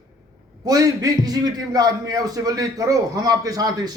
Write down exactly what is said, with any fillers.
कोई भी किसी भी टीम का आदमी है उससे बोलिए करो, हम आपके साथ हैं।